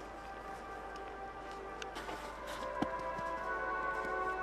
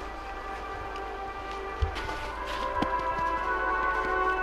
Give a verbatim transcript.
(no speech)